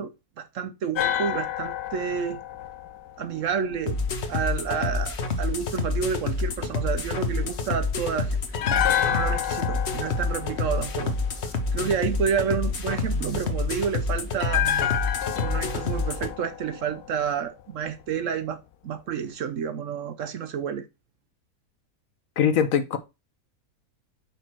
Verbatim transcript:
bastante único y bastante amigable al, a, al gusto olfativo de cualquier persona. O sea, yo creo que le gusta a toda la gente. Es un exquisito y no es tan replicado tampoco. Creo que ahí podría haber un buen ejemplo, pero como te digo, le falta, como no hay perfume perfecto, a este le falta más estela y más, más proyección, digamos, no, casi no se huele. Cristian, estoy